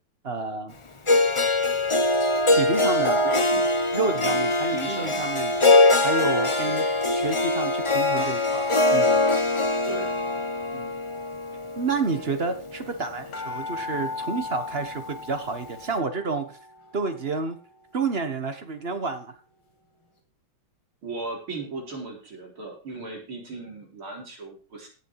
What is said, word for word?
呃，体力上的肉体上面，还有仪式上面，还有跟学习上去平衡这一块儿。嗯，对。嗯，那你觉得是不是打篮球就是从小开始会比较好一点？像我这种都已经中年人了，是不是有点晚了？我并不这么觉得，因为毕竟篮球不是